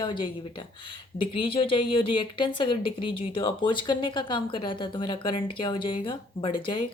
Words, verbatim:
हो जाएगी बेटा, डिक्रीज हो जाएगी। और रिएक्टेंस अगर डिक्रीज हुई तो अपोज करने का काम कर रहा था, तो मेरा करंट क्या हो जाएगा, बढ़ जाएगा।